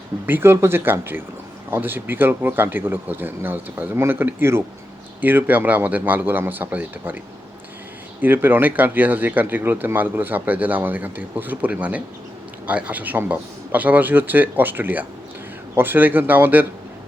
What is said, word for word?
বিকল্প যে কান্ট্রিগুলো, আমাদের সেই বিকল্প কান্ট্রিগুলো খোঁজে নেওয়া যেতে পারে। মনে করেন ইউরোপ, ইউরোপে আমরা আমাদের মালগুলো আমরা সাপ্লাই দিতে পারি। ইউরোপের অনেক কান্ট্রি আছে যে কান্ট্রিগুলোতে মালগুলো সাপ্লাই দিলে আমাদের এখান থেকে প্রচুর পরিমাণে আয় আসা সম্ভব। পাশাপাশি হচ্ছে অস্ট্রেলিয়া, অস্ট্রেলিয়া কিন্তু আমাদের